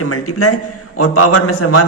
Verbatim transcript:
multiply और power में से वन